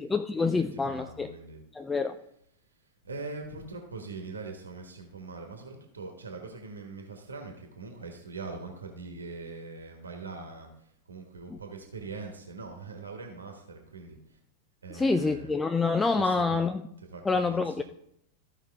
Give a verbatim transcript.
Tutti così fanno, sì, è vero. Eh, purtroppo sì, in Italia siamo messi un po' male, ma soprattutto, cioè, la cosa che mi, mi fa strano è che comunque hai studiato, manco a di che vai là comunque con poche esperienze, no, laurea e master, quindi Sì, sì, sì, non, no, eh, ma questo non ti fa calcolano proprio.